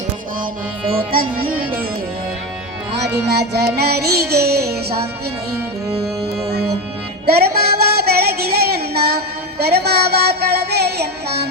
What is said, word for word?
ತಂದೆ ನಾಡಿನ ಜನರಿಗೆ ಶಾಂತಿ ನೀಡು. ಧರ್ಮವ ಬೆಳಗಿದೆಯನ್ನ ಧರ್ಮವ ಕಳದೆಯನ್ನ